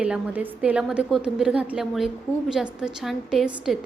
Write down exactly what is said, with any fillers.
तेलामध्येच तेलामध्ये कोथिंबीर घातल्यामुळे खूप जास्त छान टेस्ट येते.